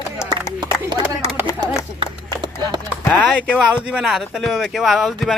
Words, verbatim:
কেউ আউশ দিবে না, হাতের তালি হবে, কেউ আউশ দিবে না।